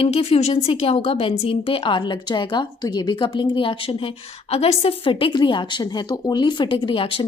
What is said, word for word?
इनके फ्यूजन से क्या होगा, बेंजीन पे आर लग जाएगा, तो ये भी कपलिंग रिएक्शन है। अगर सिर्फ फिटिक रिएक्शन है तो ओनली फिटिक रिएक्शन